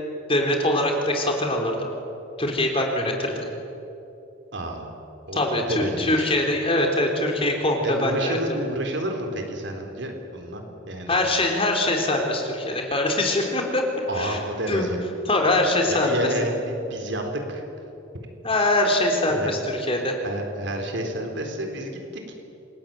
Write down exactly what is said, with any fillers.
devlet olarak direkt satın alırdım. Türkiye'yi ben yönetirdim. Aa, tabii tü Türkiye'de evet evet Türkiye'yi komple e, ben yönetirdim. Uğraşılır mı peki sence bununla? Yani... Her şey her şey serbest Türkiye'de kardeşim. Aa, o derece. Tabii her şey serbest. Yani, biz yandık. Her şey serbest Türkiye'de. Her, her şey serbestse biz gittik.